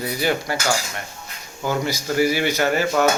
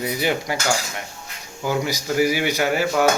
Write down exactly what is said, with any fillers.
जी अपने काम में। और मिस्त्री जी बेचारे बाद